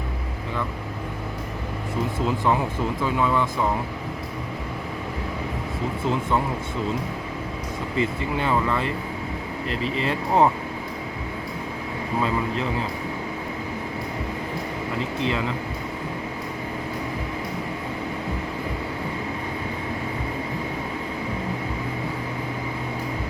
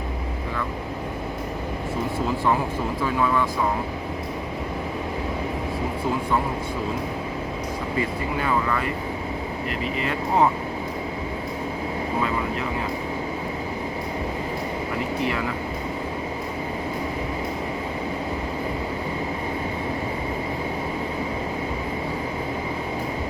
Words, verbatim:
นะครับศูนย์ศูนย์สองหกศูนย์ตัวน้อยวาสองศูนย์ศูนย์สองหกศูนย์สปีดซิกแนลไลท์ เอ บี เอส อ้อทำไมมันเยอะเนี่ยอันนี้เกียร์นะ